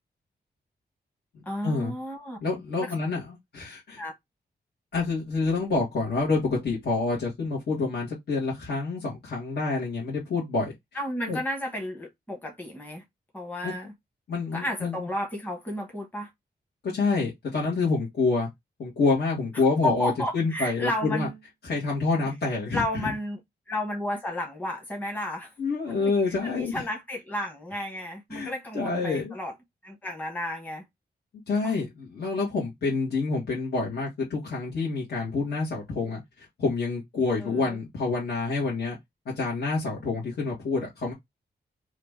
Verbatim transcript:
อ๋อ เออ แล้ว แล้กว็ควัือ นนั้นน่ะ ค่ะ อา คือ คือต้องบอกก่อนว่า โดยปกติผอ. จะขึ้นมาพูดประมาณสักเดือนละครั้ง สอง ครั้งได้ อะไรเงี้ย ไม่ได้พูดบ่อย อ้าว มันก็น่าจะเป็น ร ปกติไหม? เพราะว่า มัน มัน ก็อาจจะมัน ตรงรอบที่เขาขึ้นมาพูดเปล่า? ก็ใช่ แต่ตอนนั้นคือผมกลัว ผมกลัวมาก ผมกลัวว่า ผอ. จะขึ้นไปแล้เวพูดวรามัน ่า "ใครทำท่อน้ำแตก?" เรามัน เรามันวัวสันหลังหวะ ใช่ไหมล่ะ อือ เออ มันมี ใช่ มันมีชะนักติดหลังไง ไง มันก็เลยกังใชวลไปต่ ลอดต่าง ๆ นานาไง ใช่ แล้ว แล้วผมเป็นจริง ผมเป็นบ่อยมาก คือทุกครั้งที่มีการพูดหน้าเสาธงอะ ผมยังกลัวอยู่ทุกวัน เออ ภาวนาให้วันเนี้ยอาจารย์หน้าเสาธงที่ขึ้นมาพูดอะ เขา